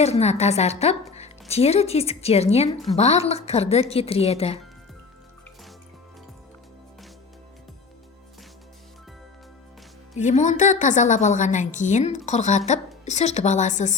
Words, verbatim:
теріні тазартып, тері тесіктерінен барлық кірді кетіреді. Лимонды тазалап алғаннан кейін құрғатып сүртіп аласыз.